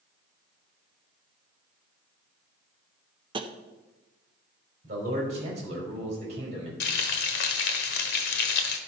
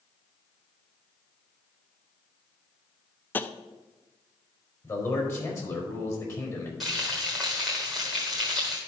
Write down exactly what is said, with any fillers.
The Lord Chancellor rules the kingdom